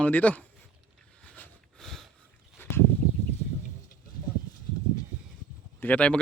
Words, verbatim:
ano dito. Hindi tayo mag